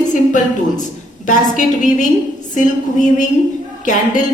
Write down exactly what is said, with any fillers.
Simple tools: basket weaving, silk weaving, candle